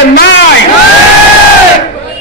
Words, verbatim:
নাই।